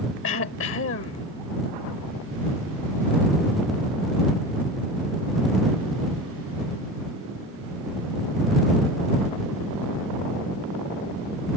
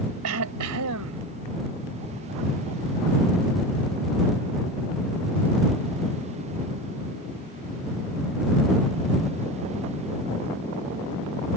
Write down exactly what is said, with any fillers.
(no speech)